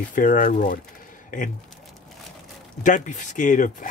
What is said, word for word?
ferro rod. And don't be scared of